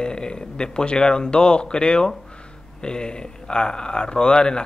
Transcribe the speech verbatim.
Eh, después llegaron dos, creo, eh, a, a rodar en las